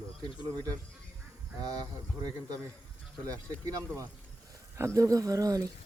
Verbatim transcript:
তিন কিলোমিটার ঘুরে কিন্তু আমি চলে আসছি। কি নাম তোমার? আব্দুল গফর রহমানি।